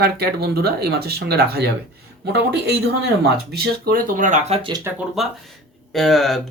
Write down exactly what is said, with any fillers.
আর cat বন্ধুরা এই মাছের সঙ্গে রাখা যাবে। মোটামুটি এই ধরনের মাছ বিশেষ করে তোমরা রাখার চেষ্টা করবা।